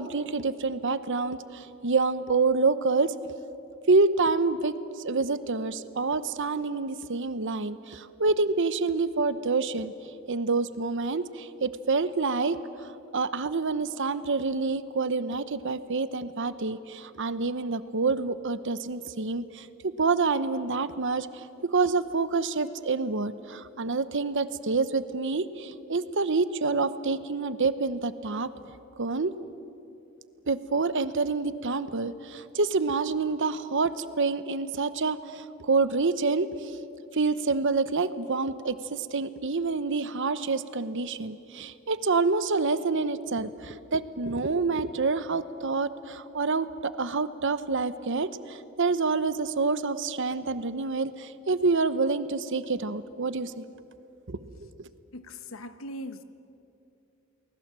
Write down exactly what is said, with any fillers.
completely different backgrounds, young or locals, field time vis- visitors, all standing in the same line, waiting patiently for darshan. In those moments, it felt like uh, everyone is temporarily equally united by faith and fatigue, and even the cold uh, doesn't seem to bother anyone that much because the focus shifts inward. Another thing that stays with me is the ritual of taking a dip in the tap kun before entering the temple. Just imagining the hot spring in such a cold region feels symbolic, like warmth existing even in the harshest condition. It's almost a lesson in itself that no matter how thought or how, t- how tough life gets, there's always a source of strength and renewal if you are willing to seek it out. What do you say? Exactly.